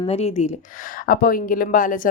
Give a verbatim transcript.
എന്ന രീതിയിൽ. അപ്പോൾ എങ്കിലും ബാലചന്ദ്രൻ